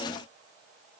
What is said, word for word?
(no speech)